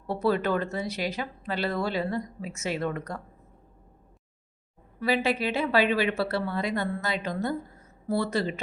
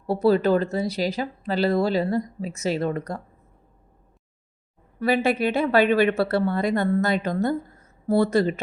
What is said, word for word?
ഉപ്പും ഇട്ട് കൊടുത്തതിന് ശേഷം നല്ലതുപോലെ ഒന്ന് മിക്സ് ചെയ്ത് കൊടുക്കാം. വെണ്ടയ്ക്കയുടെ വഴുവഴുപ്പൊക്കെ മാറി നന്നായിട്ടൊന്ന് മൂത്ത് കിട്ടണം.